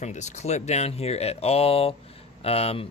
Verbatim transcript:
from this clip down here at all. Um,